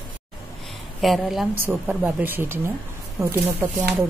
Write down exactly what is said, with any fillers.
air alarm super bubble ഷീറ്റിന് നൂറ്റി മുപ്പത്തിയാറ്